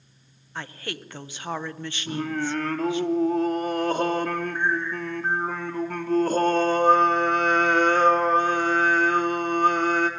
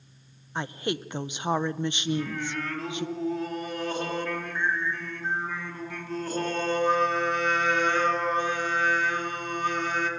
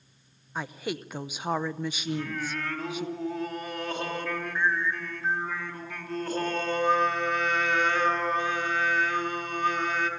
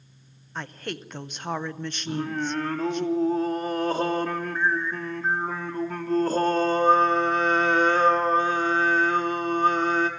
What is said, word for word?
I hate those horrid machines. She